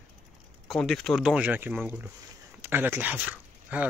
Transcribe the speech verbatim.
كونديكتور دونجان كيما نقولوا، آلة الحفر. هذا